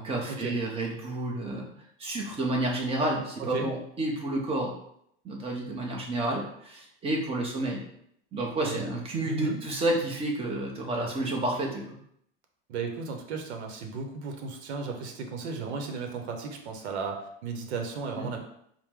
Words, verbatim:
Café, OK. Red Bull, heu, sucre de manière générale, c'est pas OK. bon et pour le corps, dans ta vie de manière générale et pour le sommeil. Donc ouais, c'est un cumul de tout ça qui fait que tu auras la solution parfaite, quoi. Bah, écoute, en tout cas, je te remercie beaucoup pour ton soutien. J'apprécie tes conseils, je vais vraiment essayer de les mettre en pratique. Je pense à la méditation et vraiment la